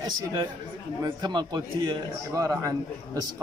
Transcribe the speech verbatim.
أسئلة كما قلت هي عبارة عن إسقاط